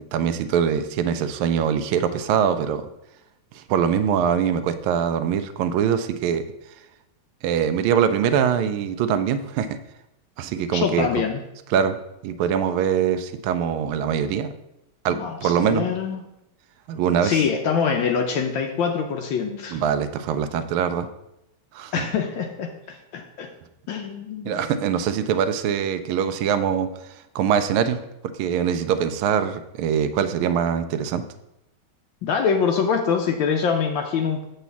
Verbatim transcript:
También si tú le tienes el sueño ligero o pesado, pero por lo mismo a mí me cuesta dormir con ruido, así que eh, me iría por la primera y tú también. Así que como Yo que, co- también. claro, y podríamos ver si estamos en la mayoría, al- por Vamos lo a menos, ver. alguna Sí, vez. estamos en el ochenta y cuatro por ciento. Vale, esta fue bastante la verdad. Mira, no sé si te parece que luego sigamos con más escenarios, porque necesito pensar eh, cuáles serían más interesantes. Dale, por supuesto, si querés ya me imagino